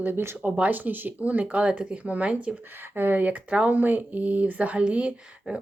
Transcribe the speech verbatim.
були більш обачніші і уникали таких моментів, як травми і взагалі